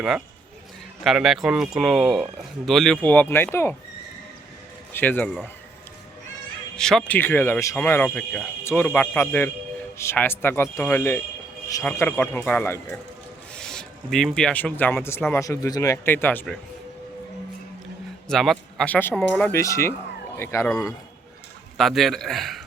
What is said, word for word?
না, কারণ এখন কোনো দলীয় প্রভাব নাই তো, সেজন্য সব ঠিক হয়ে যাবে, সময়ের অপেক্ষা। চোর বাটপারদের শায়েস্তা করতে হলে সরকার গঠন করা লাগবে। বিএনপি আসুক, জামাত ইসলাম আসুক, দুজনের একটাই তো আসবে। জামাত আসার সম্ভাবনা বেশি, কারণ তাদের